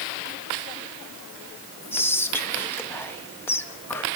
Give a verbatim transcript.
Street lights, crazy.